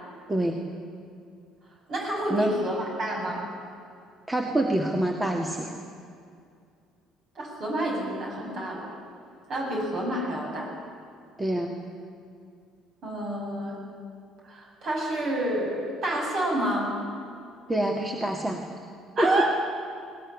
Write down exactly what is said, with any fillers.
对。那它会比河马大吗？它会比河马大一些。它河马已经很大很大了，它要比河马还要大。对呀。呃，它是大象吗？对呀，它是大象。